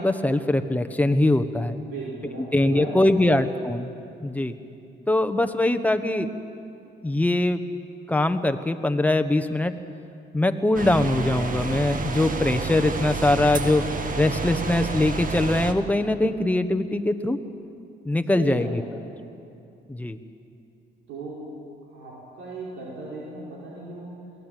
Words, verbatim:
का self reflection ही होता है, पेंटिंग या कोई भी आर्ट फॉर्म। जी, तो बस वही था कि ये काम करके पंद्रह या बीस मिनट मैं कूल डाउन हो जाऊँगा, मैं जो प्रेशर इतना सारा जो रेस्टलेसनेस लेके चल रहे हैं वो कहीं न कहीं क्रिएटिविटी के थ्रू निकल जाएगी। जी। तो आपका ये करता देखना पता नहीं क्यों